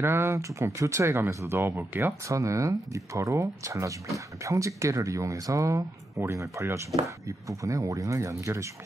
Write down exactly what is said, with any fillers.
랑 조금 교차해가면서 넣어볼게요. 선은 니퍼로 잘라줍니다. 평집게를 이용해서 오링을 벌려줍니다. 윗부분에 오링을 연결해줍니다.